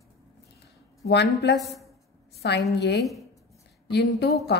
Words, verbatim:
one plus sin A into cos